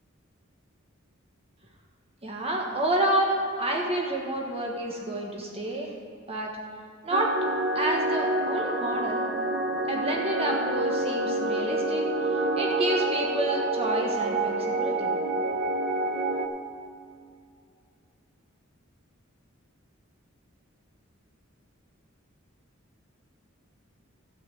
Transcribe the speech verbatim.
Yeah, overall, I feel remote work is going to stay, but not as the only model. A blended approach seems realistic. It gives people choice and flexibility.